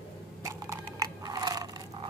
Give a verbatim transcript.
(no speech)